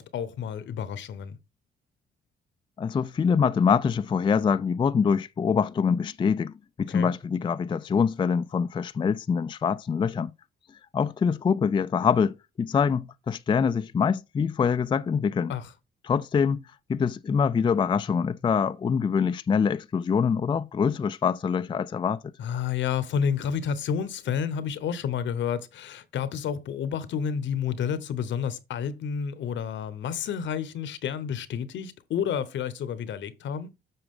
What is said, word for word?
auch mal Überraschungen? Also viele mathematische Vorhersagen, die wurden durch Beobachtungen bestätigt, wie zum Okay. Beispiel die Gravitationswellen von verschmelzenden schwarzen Löchern. Auch Teleskope wie etwa Hubble, die zeigen, dass Sterne sich meist wie vorhergesagt entwickeln. Ach, Trotzdem gibt es immer wieder Überraschungen, etwa ungewöhnlich schnelle Explosionen oder auch größere schwarze Löcher als erwartet. ah ja, von den Gravitationswellen habe ich auch schon mal gehört. Gab es auch Beobachtungen, die Modelle zu besonders alten oder massereichen Sternen bestätigt oder vielleicht sogar widerlegt haben?